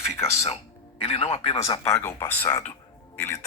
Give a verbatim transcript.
Ele não apenas apaga o passado, ele